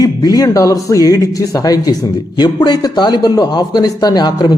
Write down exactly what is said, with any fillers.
Billion dollars aid ఇచ్చి సహాయం చేసింది. ఎప్పుడైతే తాలిబాన్లు ఆఫ్ఘనిస్తాన్ ని ఆక్రమించారో